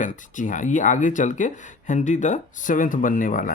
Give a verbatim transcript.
Tenth. जी हाँ, ये आगे चल के हेनरी द सेवेंथ बनने वाला है।